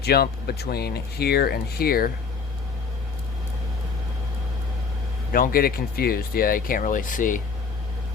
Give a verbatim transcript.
jump between here and here. Don't get it confused. Yeah, you can't really see.